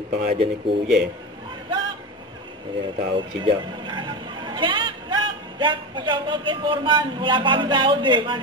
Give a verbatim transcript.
Pangalan ni Kuya eh. Kaya tawag si Jack. Jack! Jack! Jack! Pa-shoutout kay Foreman. Wala pa kami sahod eh.